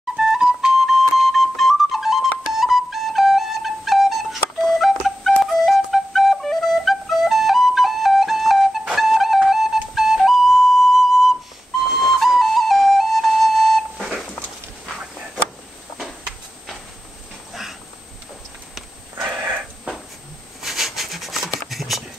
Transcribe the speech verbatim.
(no speech)